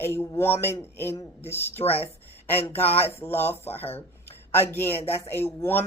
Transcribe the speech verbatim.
a woman in distress and God's love for her. Again, that's a woman